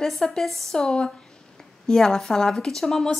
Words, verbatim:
para essa pessoa. E ela falava que tinha uma moça